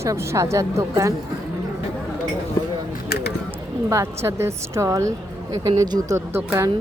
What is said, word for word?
সব সাজার দোকান, বাচ্চাদের স্টল, এখানে জুতোর দোকান।